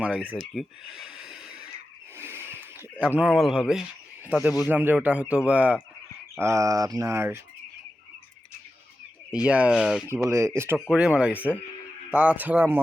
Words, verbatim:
মারা গেছে আর কি, অ্যাবনর্মালভাবে। তাতে বুঝলাম যে ওটা হয়তো বা আপনার ইয়া কি বলে স্ট্রোক করে মারা গেছে। তাছাড়া